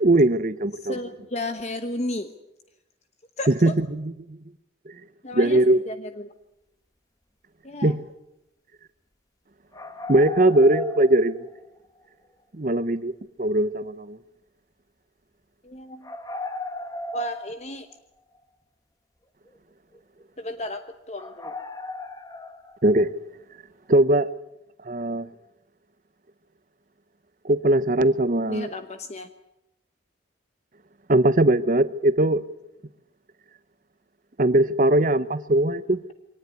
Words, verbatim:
Wih, ngeri campur-campur. Sejaheruni. Namanya Sejaheruni. Ya. Nih, banyak hal baru yang pelajarin malam ini ngobrol sama kamu. Iya. Wah, ini sebentar aku tuang dulu. Oke, okay. Coba. Uh, aku penasaran sama. Lihat ampasnya. Ampasnya baik banget. Itu hampir separuhnya ampas semua itu.